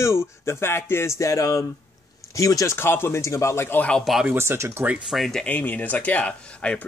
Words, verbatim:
The fact is that um, he was just complimenting about like, oh, how Bobby was such a great friend to Amy, and it's like, yeah, I appreciate.